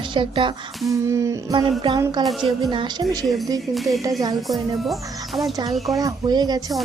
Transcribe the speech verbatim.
সে একটা মানে brown colour যে অবধি না আসে আমি সেই অবধি কিন্তু এটা জাল করে নেব। আমার জাল করা হয়ে গেছে